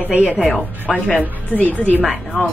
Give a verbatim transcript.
谁也可以哦，完全自己自己买，然后